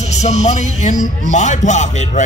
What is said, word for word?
some money in my pocket right